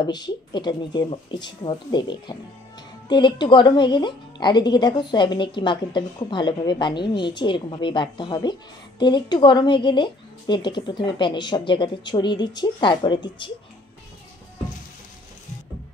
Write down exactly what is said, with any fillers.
বেশি এটা নিজের ইচ্ছে মতো দেবে। এখানে তেল একটু গরম হয়ে গেলে আর এদিকে দেখো সয়াবিনের কিমা কিন্তু আমি খুব ভালোভাবে বানিয়ে নিয়েছি, এরকমভাবেই বাটতে হবে। তেল একটু গরম হয়ে গেলে তেলটাকে প্রথমে প্যানের সব জায়গাতে ছড়িয়ে দিচ্ছি, তারপরে দিচ্ছি